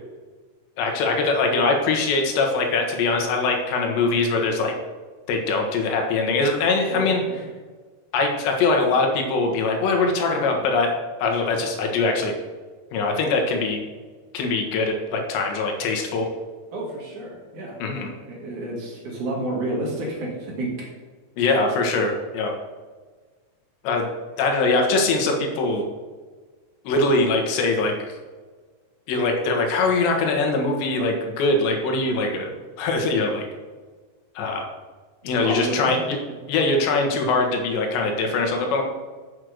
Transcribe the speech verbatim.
Actually, I could, like, you know, I appreciate stuff like that, to be honest. I like kind of movies where there's like, they don't do the happy ending. And I mean, I, I feel like a lot of people will be like, what, what are you talking about? But I, I don't know, that's just, I do actually, you know, I think that can be, can be good at like times, or like tasteful. Oh, for sure. Yeah. Mm-hmm. It's, it's a lot more realistic, I think. Yeah, for sure. Yeah. Uh, I don't know. Yeah, I've just seen some people literally like say like, you're like, they're like, how are you not going to end the movie like good? Like, what are you like, you know, like, uh, you know, you're just trying, you, yeah, you're trying too hard to be like kind of different or something. But